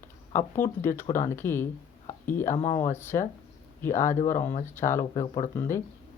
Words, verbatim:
ఆ పూర్తిని తెచ్చుకోవడానికి ఈ అమావాస్య, ఈ ఆదివారం అమావాస్య చాలా ఉపయోగపడుతుంది.